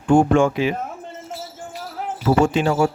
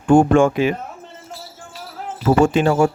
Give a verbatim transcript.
two ব্লকের ভূপতিনগর